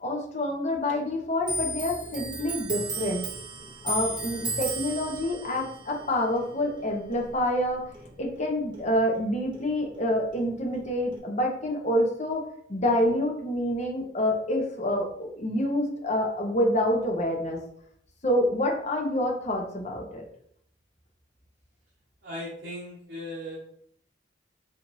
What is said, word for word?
or stronger by default, but they are simply different. Uh, mm, technology acts a powerful amplifier. It can uh, deeply uh, intimidate, but can also dilute meaning uh, if uh, used uh, without awareness. So, what are your thoughts about it? I think uh,